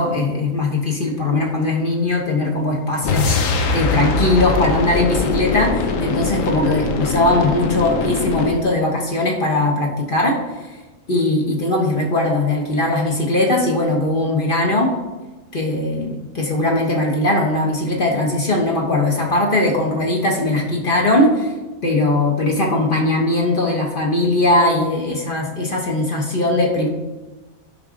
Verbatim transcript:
Es más difícil, por lo menos cuando es niño, tener como espacios eh, tranquilos para andar en bicicleta. Entonces como que usábamos mucho ese momento de vacaciones para practicar. Y, y tengo mis recuerdos de alquilar las bicicletas y bueno, que hubo un verano que, que seguramente me alquilaron una bicicleta de transición, no me acuerdo esa parte de con rueditas y me las quitaron, pero, pero ese acompañamiento de la familia y esa, esa sensación de